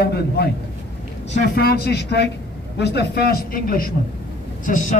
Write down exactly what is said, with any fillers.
Sir Francis Drake was the first Englishman to sail